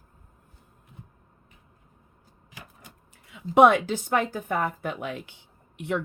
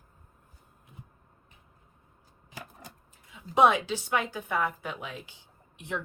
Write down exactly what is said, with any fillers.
But despite the fact that, like, you're